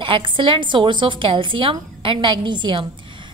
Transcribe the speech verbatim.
excellent source of calcium and magnesium.